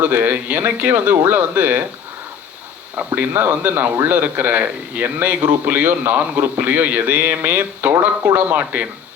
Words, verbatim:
பொழுது எனக்கே வந்து உள்ள வந்து அப்படின்னா வந்து நான் உள்ள இருக்கிற என்ஐ குரூப்லேயோ நான் குரூப்லேயோ எதையுமே தொடக்கூட மாட்டேன்.